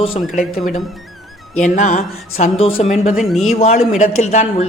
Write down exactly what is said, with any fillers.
சந்தோஷம் கிடைத்துவிடும். ஏன்னா சந்தோஷம் என்பது நீ வாழும் இடத்தில் தான் உள்ள